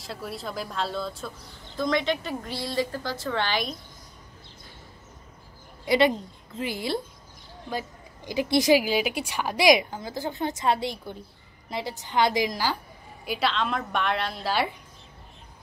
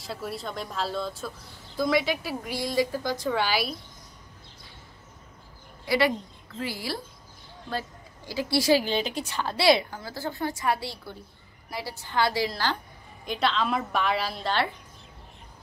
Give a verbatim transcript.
আশা করি সবাই ভালো আছো। তোমরা এটা একটা গ্রিল দেখতে পাচ্ছ রাইট? এটা গ্রিল, বাট এটা কিসের গ্রিল? এটা কি ছাদের? আমরা তো সবসময় ছাদেই করি না, এটা ছাদের না, এটা আমার বারান্দার।